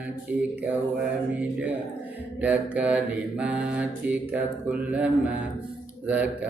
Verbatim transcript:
Tika wa mida daka limatika kullama zaka